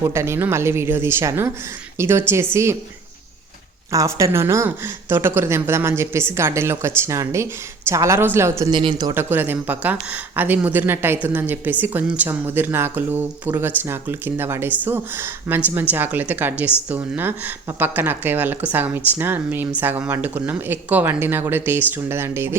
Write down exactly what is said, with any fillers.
పూట నేను మళ్ళీ వీడియో తీశాను. ఇది వచ్చేసి ఆఫ్టర్నూను తోటకూర దింపుదామని చెప్పేసి గార్డెన్లోకి వచ్చినా అండి. చాలా రోజులు అవుతుంది నేను తోటకూర దింపక. అది ముదిరినట్టు అవుతుందని చెప్పేసి కొంచెం ముదిరిన ఆకులు, పురుగొచ్చిన ఆకులు కింద పడేస్తూ మంచి మంచి ఆకులు అయితే కట్ చేస్తూ ఉన్నా. మా పక్కన అక్కయ్య వాళ్ళకు సగం ఇచ్చిన, మేము సగం వండుకున్నాం. ఎక్కువ వండినా కూడా టేస్ట్ ఉండదండి ఇది.